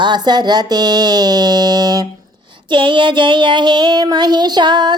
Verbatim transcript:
आसरते। जय जय हे महिषासुरमर्दिनी